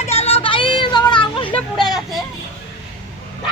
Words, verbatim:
গেল গাইস, আমার আঙুলটা পুড়ে গেছে।